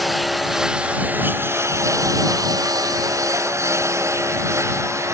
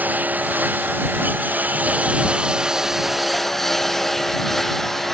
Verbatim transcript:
(no speech)